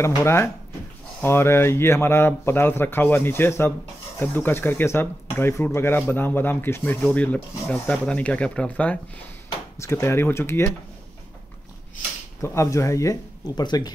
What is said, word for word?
गर्म हो रहा है और ये हमारा पदार्थ रखा हुआ नीचे सब कद्दूकस करके, सब ड्राई फ्रूट वगैरह बादाम बादाम किशमिश जो भी डालता है, पता नहीं क्या क्या डालता है, उसकी तैयारी हो चुकी है। तो अब जो है ये ऊपर से